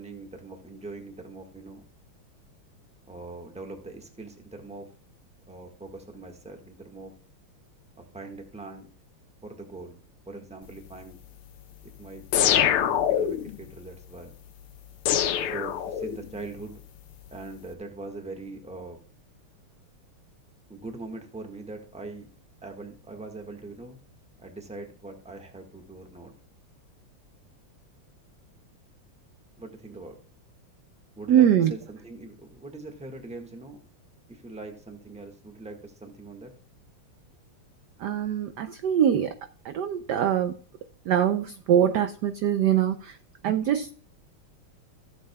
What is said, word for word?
in terms of enjoying, in terms of you know uh, develop the skills, in terms of uh, focus on myself, in terms of uh, find a plan for the goal. For example, if I'm if my cricketer, that's why. So since the childhood, and uh, that was a very uh, good moment for me, that I able I was able to you know I decide what I have to do or not. What do you think about? Would you like to say Hmm. something? If- What is your favorite games? You know, if you like something else, would you like to say something on that? Um, actually, I don't uh, love sport as much as you know. I'm just